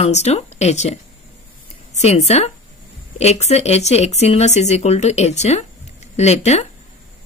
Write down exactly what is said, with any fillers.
belongs to H. Since uh, x h x inverse is equal to h, let uh,